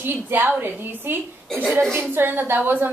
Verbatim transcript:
She doubted. Do you see? You should have been certain that that was a